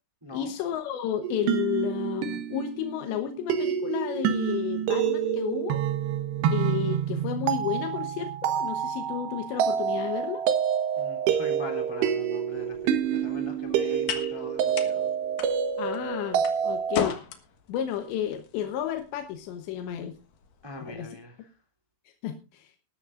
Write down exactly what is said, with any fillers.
No. Hizo el último la última película de Batman que hubo, eh, que fue muy buena, por cierto. No sé si tú tuviste la oportunidad de verla. Mm, soy malo para los nombres de las películas, a menos que me haya impactado demasiado. Ah, ok. Bueno, eh, eh, Robert Pattinson se llama él. Ah, mira, Parece. mira.